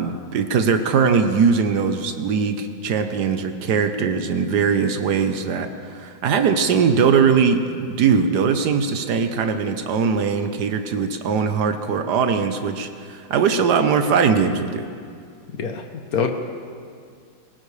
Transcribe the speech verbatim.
because they're currently using those league champions or characters in various ways that I haven't seen Dota really do. Dota seems to stay kind of in its own lane, cater to its own hardcore audience, which I wish a lot more fighting games would do. Yeah, Dota,